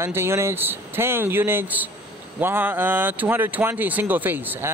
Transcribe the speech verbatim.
nineteen units, ten units, one, uh, two hundred twenty single phase.